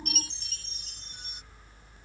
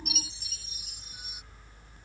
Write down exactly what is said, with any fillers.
(no speech)